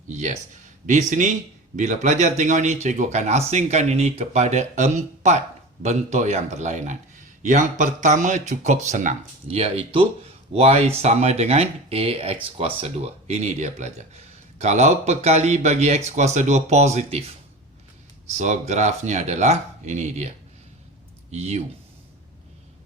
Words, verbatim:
Yes. Di sini, bila pelajar tengok ni, cikgu akan asingkan ini kepada empat bentuk yang berlainan. Yang pertama cukup senang, iaitu Y sama dengan A X kuasa dua. Ini dia pelajar. Kalau perkali bagi X kuasa dua positif, so grafnya adalah, ini dia, U.